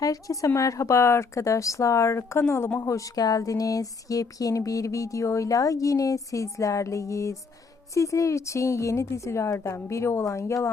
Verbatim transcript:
Herkese merhaba arkadaşlar, kanalıma hoş geldiniz. Yepyeni bir videoyla yine sizlerleyiz. Sizler için yeni dizilerden biri olan Yalan